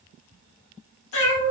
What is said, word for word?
(no speech)